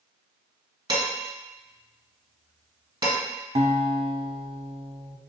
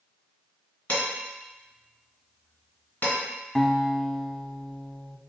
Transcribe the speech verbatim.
(no speech)